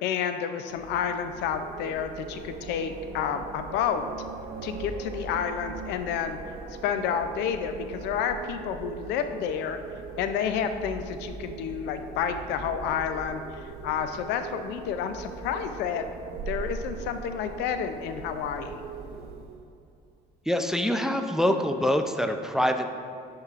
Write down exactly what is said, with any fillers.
and there was some islands out there that you could take um, a boat to get to the islands and then spend all day there, because there are people who live there and they have things that you can do, like bike the whole island. Uh, so that's what we did. I'm surprised that there isn't something like that in, in Hawaii. Yeah, so you have local boats that are private